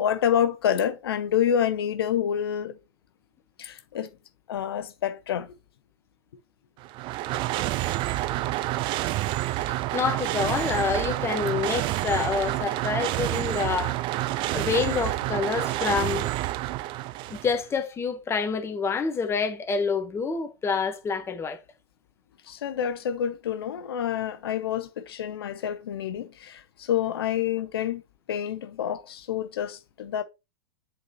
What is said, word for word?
What about color? And do you I need a whole uh, spectrum? Not at all. Uh, you can mix uh, a surprising uh, range of colors from just a few primary ones: red, yellow, blue, plus black and white. So that's a good to know. Uh, I was picturing myself needing, so I can paint box. So just the